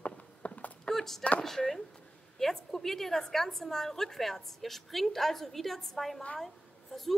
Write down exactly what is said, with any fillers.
Gut, Dankeschön. Jetzt probiert ihr das Ganze mal rückwärts. Ihr springt also wieder zweimal, versucht